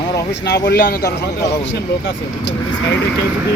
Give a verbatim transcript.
আমার অফিস না বললে আমি কারোর সঙ্গে কথা বলছি। লোক আছে সাইডে কেউ যদি